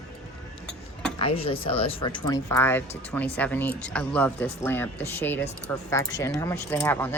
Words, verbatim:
I usually sell those for twenty-five to twenty-seven each. I love this lamp. The shade is perfection. How much do they have on